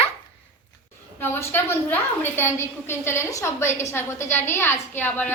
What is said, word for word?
নমস্কার বন্ধুরা, Amrita and cooking চ্যানেলে সবাইকে স্বাগত জানিয়ে আজকে আবার